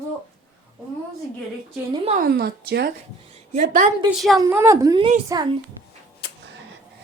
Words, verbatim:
olmanızı gerekeceğini mi anlatacak? Ya ben bir şey anlamadım. Neyse.